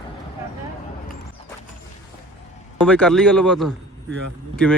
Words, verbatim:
ਬਾਈ ਕਰ ਲਈ ਗੱਲਬਾਤ ਕਿਵੇਂ